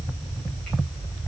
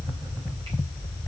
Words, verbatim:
(no speech)